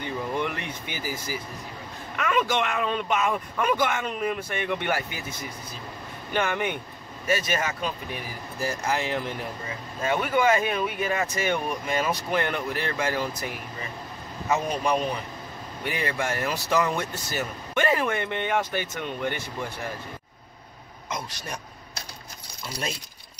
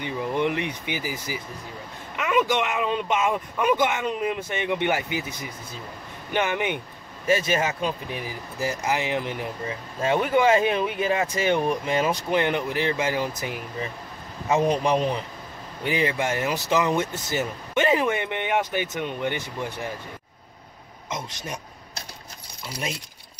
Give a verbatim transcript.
zero, or at least fifty-six to zero. I'm gonna go out on the ball. I'm gonna go out on the limb and say it's gonna be like fifty-six to zero. You know what I mean? That's just how confident that I am in them, bro. Now we go out here and we get our tail whooped, man. I'm squaring up with everybody on the team, bro. I want my one with everybody. I'm starting with the ceiling. But anyway, man, y'all stay tuned. Well, this your boy Shy J. Oh snap! I'm late.